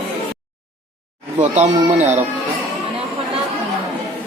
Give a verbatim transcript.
Bawa tamu mana Arab?